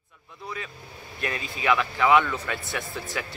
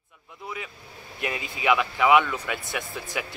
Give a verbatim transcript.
Salvatore viene edificata a cavallo fra il sesto e il settimo